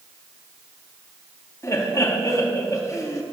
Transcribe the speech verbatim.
(no speech)